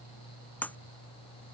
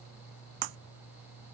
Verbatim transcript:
(no speech)